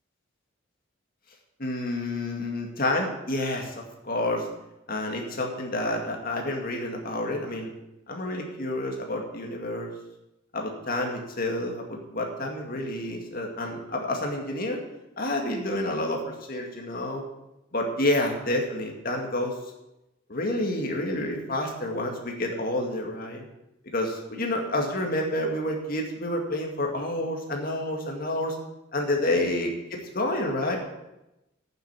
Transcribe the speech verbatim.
Mm, time? Yes, of course. And it's something that I- I've been reading about it. I mean, I'm really curious about the universe, about time itself, about what time it really is. Uh, and a- as an engineer, I've been doing a lot of research, you know. But yeah, definitely, time goes really, really, really faster once we get older, right? Because, you know, as you remember, we were kids, we were playing for hours and hours and hours, and the day keeps going, right?